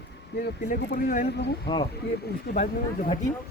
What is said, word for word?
ये पिल्ले के ऊपर जो है ना प्रभु, हाँ, ये उसके बाद में जो घटी